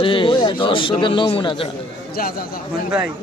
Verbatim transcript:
দর্শকের নমুনা যা যা যা ভাই